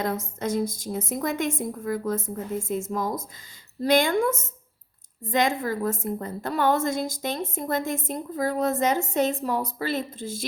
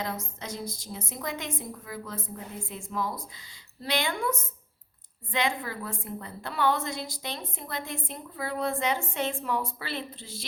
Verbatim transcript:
a gente tinha cinquenta e cinco vírgula cinquenta e seis mols, menos zero vírgula cinquenta mols, a gente tem cinquenta e cinco vírgula zero seis mols por litro de